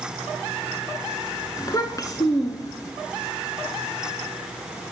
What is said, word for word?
Taxi.